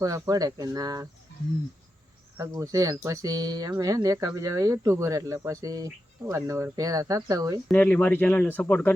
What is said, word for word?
ખબર પડે કે ના આગું છે. પછી અમે હે ને એકાબીજા યુટ્યુબર એટલે પછી અવારનવાર ભેગા થતા હોય. એટલે મારી ચેનલને સપોર્ટ